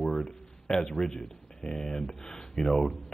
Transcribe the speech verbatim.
word as rigid. And, you know,